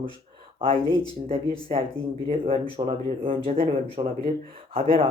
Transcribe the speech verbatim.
olmuş. Aile içinde bir sevdiğin biri ölmüş olabilir. Önceden ölmüş olabilir. Haber